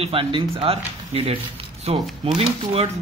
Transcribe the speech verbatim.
fundings are needed. So moving towards